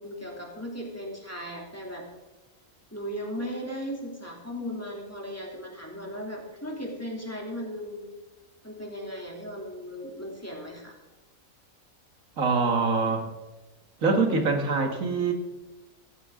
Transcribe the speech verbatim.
เกี่ยวกับธุรกิจแฟรนไชส์แต่แบบหนูยังไม่ได้ศึกษาข้อมูลมาพอเลยอยากจะมาถามก่อนว่าแบบธุรกิจแฟรนไชส์นี่มันมันเป็นยังไงอ่ะพี่วันมันมันเสี่ยงไหมคะเอ่อแล้วธุรกิจแฟรนไชส์ที่